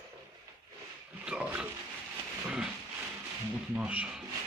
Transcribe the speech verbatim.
Так, вот наш